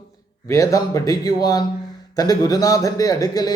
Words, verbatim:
വേദം പഠിക്കുവാൻ തൻ്റെ ഗുരുനാഥൻ്റെ അടുക്കലേക്ക്